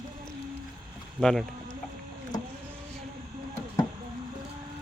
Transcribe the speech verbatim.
బాగుంది.